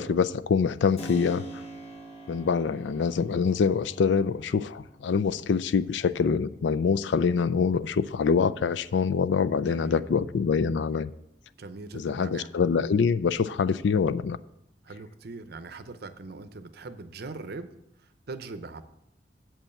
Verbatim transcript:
في بس أكون مهتم فيها من برا، يعني لازم أنزل وأشتغل وأشوف ألمس كل شيء بشكل ملموس خلينا نقول، وأشوف على الواقع شلون وضعه، وبعدين هداك الوقت ببين علي جميل إذا جدا. هذا اشتغل لإلي بشوف حالي فيه ولا لا. حلو كتير، يعني حضرتك انه انت بتحب تجرب تجربة